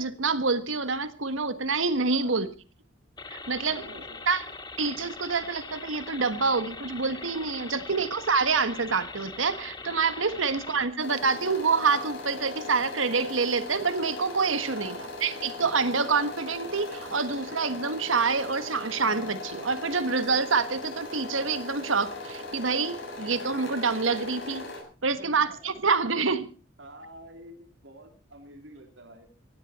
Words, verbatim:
जितना बोलती हूँ ना मैं स्कूल में उतना ही नहीं बोलती थी। मतलब टीचर्स को तो ऐसा लगता था ये तो डब्बा होगी, कुछ बोलती ही नहीं है, जबकि देखो सारे आंसर्स आते होते हैं। तो मैं अपने फ्रेंड्स को आंसर बताती हूँ, वो हाथ ऊपर करके सारा क्रेडिट ले लेते हैं, बट मेरे को कोई इशू नहीं। एक तो अंडर कॉन्फिडेंट थी और दूसरा एकदम शाय और शा, शांत बच्ची। और फिर जब रिजल्ट्स आते थे तो टीचर भी एकदम शॉक कि भाई ये तो हमको डम लग रही थी, पर इसके मार्क्स कैसे आ गए।